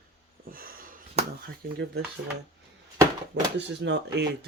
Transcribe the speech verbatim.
No, I can give this away. But this is not a